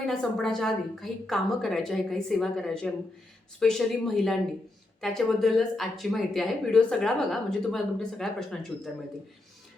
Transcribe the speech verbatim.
महिना संपण्याच्या आधी काही कामं करायची आहे, काही सेवा करायची आहे स्पेशली महिलांनी, त्याच्याबद्दलच आजची माहिती आहे. व्हिडिओ सगळा बघा म्हणजे तुम्हाला तुमच्या सगळ्या प्रश्नांची उत्तर मिळतील.